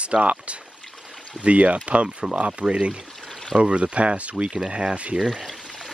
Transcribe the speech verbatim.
stopped the uh, pump from operating over the past week and a half here.